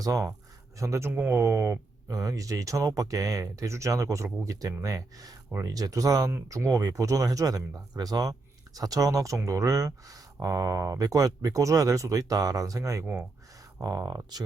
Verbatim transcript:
그래서 현대중공업은 이제 이천억밖에 대주지 않을 것으로 보기 때문에 원래 이제 두산중공업이 보존을 해줘야 됩니다. 그래서 사천억 정도를 어, 메꿔, 메꿔줘야 될 수도 있다라는 생각이고, 어, 지금